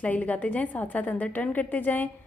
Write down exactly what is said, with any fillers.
सिलाई लगाते जाएं, साथ साथ अंदर टर्न करते जाएं।